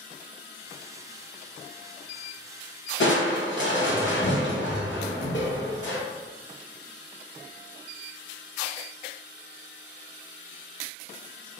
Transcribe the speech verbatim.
(no speech)